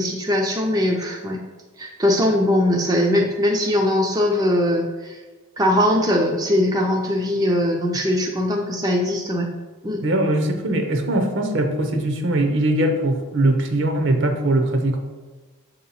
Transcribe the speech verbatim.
situation, mais pff, ouais. De toute façon, bon, ça, même, même si on en sauve euh, quarante, c'est quarante vies, euh, donc je, je suis contente que ça existe, ouais. Mm. D'ailleurs, moi, je sais plus, mais est-ce qu'en France, la prostitution est illégale pour le client, mais pas pour le pratiquant?